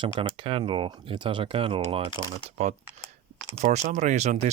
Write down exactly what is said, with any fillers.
some kind of candle. It has a candle light on it, but for some reason this